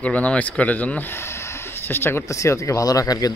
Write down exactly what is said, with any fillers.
করবেন আমার স্কোয়াডের জন্য চেষ্টা করতেছি ওদেরকে ভালো রাখার, কিন্তু